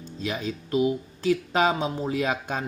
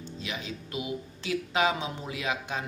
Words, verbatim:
yaitu kita memuliakan